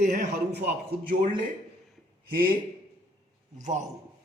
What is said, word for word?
हैं, हरूफ आप खुद जोड़ ले, हे वाओ।